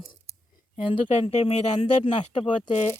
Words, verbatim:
ఎందుకంటే మీరందరూ నష్టపోతే